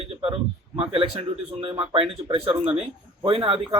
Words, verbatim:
చెప్పారు మాకు election duties ఉన్నాయి, మాకు పైనుంచి ప్రెషర్ ఉందని. పోయిన అధికారులు